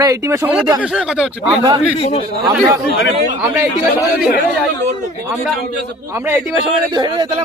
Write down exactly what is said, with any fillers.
এই টিমের সঙ্গে যদি কথা হচ্ছে আমরা আমরা এই টিমের সঙ্গে যদি হেরে যাই আমরা আমরা এই টিমের সঙ্গে যদি হেরে যাই তাহলে